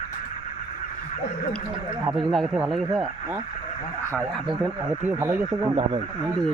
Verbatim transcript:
হাফে কিন্তু আগে থেকে ভালো গেছে, হাফে আগে থেকে ভালো গেছে।